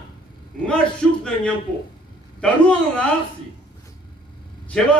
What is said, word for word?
ငါရှုပ်တဲ့ညံပေါ်တရုံးလားစီချေ